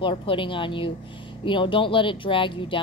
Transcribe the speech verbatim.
are putting on you. You know, don't let it drag you down.